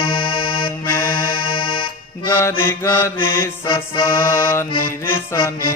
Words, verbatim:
मैं गा रे गा रे सा सा नी रे सा नी